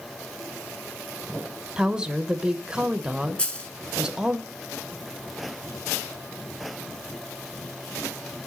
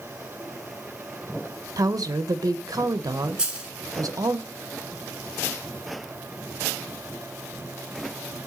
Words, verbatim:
Towser, the big collie dog, was all